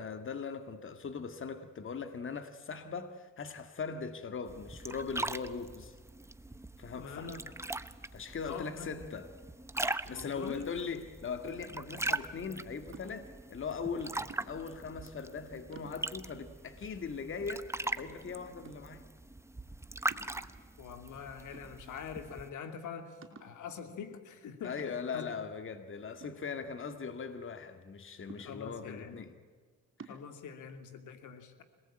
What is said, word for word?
ده اللي انا كنت اقصده، بس انا كنت بقول لك ان انا في السحبه هسحب فردة شراب مش شراب اللي هو بوبز، فاهم؟ عشان كده قلت لك ستة، بس لو هتقول لي لو هتقول لي احنا بنسحب اثنين هيبقوا ثلاثة، اللي هو اول اول خمس فردات هيكونوا عدوا، فاكيد اللي جايه هيبقى فيها واحده من اللي معايا. والله يا غالي انا مش عارف، انا يعني انت فعلا اثق فيك. ايوه لا لا بجد لا اثق فيا، انا كان قصدي والله بالواحد مش مش اللي هو بالاثنين. خلاص يا غالي مصدقك يا باشا.